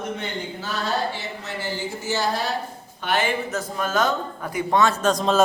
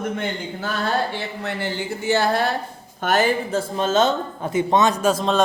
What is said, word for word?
में लिखना है। एक मैंने लिख दिया है फाइव दशमलव अथी पाँच दशमलव